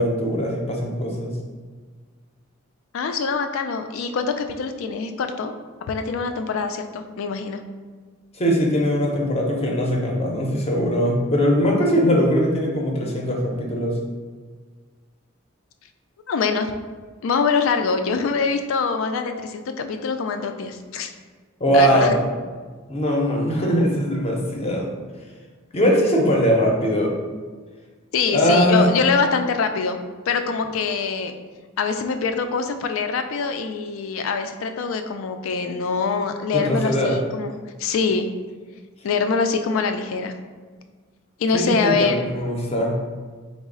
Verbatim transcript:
aventuras y pasan cosas. Ah, suena bacano. ¿Y cuántos capítulos tiene? Es corto. Apenas tiene una temporada, ¿cierto? Me imagino. Sí, sí, tiene una temporada que al final no se nada, no estoy seguro. Pero el manga sí es largo, creo que tiene como trescientos capítulos. Más o menos. Más o menos largo. Yo me he visto mangas de trescientos capítulos como en dos días. La verdad. ¡Wow! No, no, no, eso es demasiado. Igual sí se puede rápido. Sí, sí, yo, yo leo Ah, bastante rápido. Pero como que a veces me pierdo cosas por leer rápido y a veces trato de como que no leérmelo así retroceder. como... Sí, leérmelo así como a la ligera. Y no Sí, sé, a ver. también me gusta.